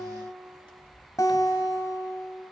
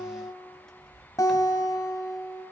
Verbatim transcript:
(no speech)